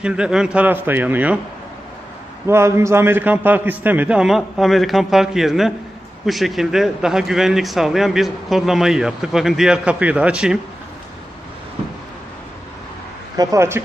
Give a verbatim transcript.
Bu şekilde ön taraf da yanıyor. Bu abimiz Amerikan Park istemedi ama Amerikan Park yerine bu şekilde daha güvenlik sağlayan bir kodlamayı yaptık. Bakın diğer kapıyı da açayım. Kapı açık.